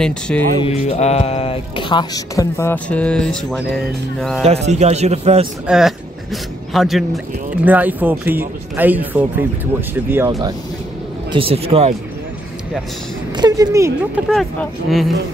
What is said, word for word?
into uh, cash converters. We went in. Uh, Guys, see, guys, you're the first uh, one hundred ninety-four people, eighty-four people to watch the V R, guys. To subscribe. Yes. Including me, not the brag. Mm-hmm.